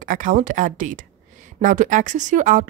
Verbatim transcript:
account add date. Now to access your Outlook